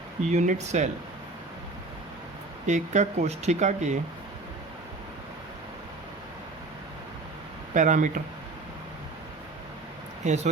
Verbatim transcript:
unit cell एकक कोशिका के पैरामीटर